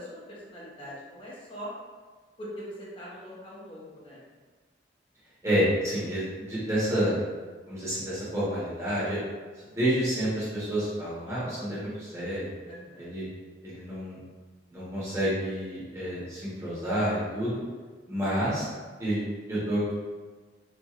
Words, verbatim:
sua personalidade, não é só porque você tá num local novo, né. É, sim, eh, de dessa vamos dizer assim, dessa formalidade, eh, desde sempre as pessoas falam: "Ah, o Sandro é muito sério, Aham. ele ele não não consegue, eh, se entrosar e tudo", mas e eu tô